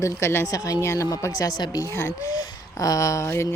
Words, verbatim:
Doon ka lang sa kanya na mapagsasabihan. Uh, yun